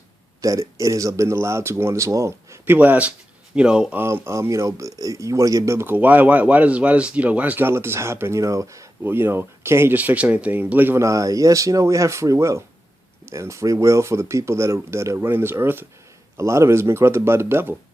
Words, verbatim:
that it has been allowed to go on this long. People ask, you know, um, um, you know, you want to get biblical. Why, why, why does, why does, you know, why does God let this happen? You know, well, you know, can't He just fix anything? Blink of an eye. Yes, you know, we have free will, and free will for the people that are that are running this earth. A lot of it has been corrupted by the devil.